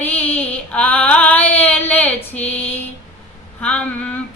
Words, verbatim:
आएले छी हम